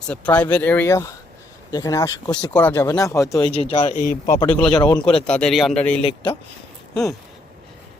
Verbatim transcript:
It's a private area. যেখানে আশা করছি করা যাবে না, হয়তো এই যে যার এই প্রপার্টিগুলো যারা ওন করে তাদেরই আন্ডারে এই লেকটা। হ্যাঁ,